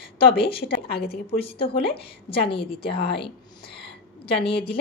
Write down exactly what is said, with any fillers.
তবে সেটা আগে থেকে পরিচিত হলে জানিয়ে দিতে হয়। জানিয়ে দিলে